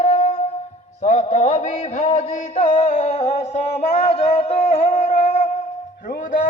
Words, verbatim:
শত বিভাজিত সমাজ তোহর হৃদয়